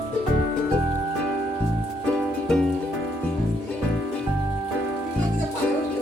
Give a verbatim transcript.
(no speech)